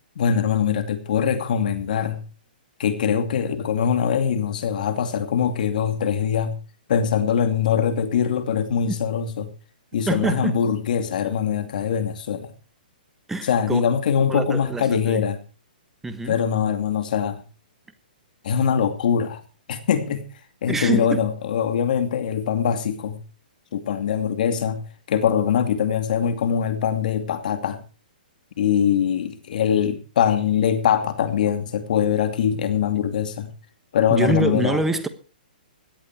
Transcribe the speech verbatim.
Bueno, hermano, mira, te puedo recomendar que creo que lo comes una vez y no sé, vas a pasar como que dos, tres días pensándolo en no repetirlo, pero es muy sabroso. Y son las hamburguesas, hermano, de acá de Venezuela. O sea, ¿Cómo, digamos que es un cómo poco las, más las hacen ahí? callejera, Ujú. pero no, hermano, o sea, es una locura. Este, mira, bueno, obviamente el pan básico, su pan de hamburguesa, que por lo menos aquí también se ve muy común el pan de patata. Y el pan de papa también se puede ver aquí en una hamburguesa. Pero bueno, Yo no hermano, lo, no lo he mira, visto.